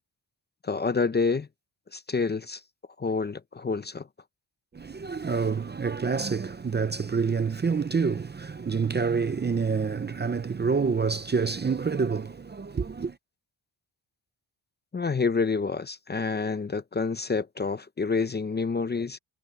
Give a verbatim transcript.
The other day stills hold holds up. Oh, a classic. That's a brilliant film, too. Jim Carrey in a dramatic role was just incredible. Uh, He really was. And the concept of erasing memories